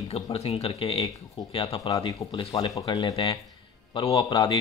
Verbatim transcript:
गब्बर सिंह करके एक कुख्यात अपराधी को पुलिस वाले पकड़ लेते हैं, पर वो अपराधी